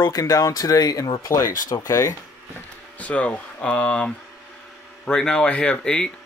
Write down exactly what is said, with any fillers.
broken down today and replaced. Okay, so um, right now I have eight